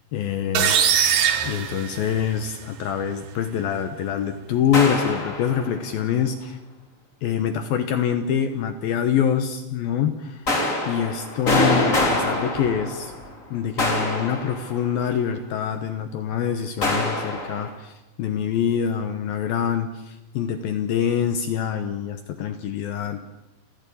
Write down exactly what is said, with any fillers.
Eh, y entonces, a través pues, de, la, de las lecturas y de propias reflexiones, eh, metafóricamente maté a Dios, ¿no? Y esto, a pesar de que es de que hay una profunda libertad en la toma de decisiones acerca de mi vida, una gran independencia y hasta tranquilidad